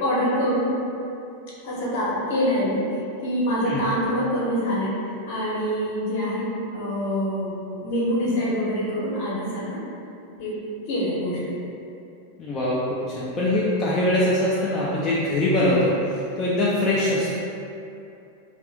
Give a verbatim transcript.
Order करून असं का केलंय मी, की माझं हं. ताण थोडं कमी झालंय आणि जे आहे अ, मेनू डिसाईड वगैरे करून आधी सगळं हे केलंय गोष्टी. वॉव! खूप छान. पण हे काही वेळेस असं असतं ना, आपण जे घरी बनवतो, तो एकदम फ्रेश असतो.